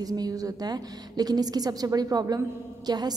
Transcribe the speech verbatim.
इसमें यूज़ होता है। लेकिन इसकी सबसे बड़ी प्रॉब्लम क्या है,